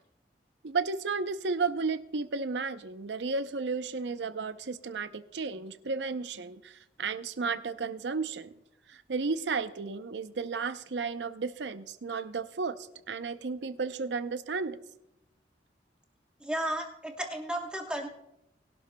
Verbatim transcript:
But it's not the silver bullet people imagine. The real solution is about systematic change, prevention, and smarter consumption. Recycling is the last line of defense, not the first, and I think people should understand this. Yeah, at the end of the con-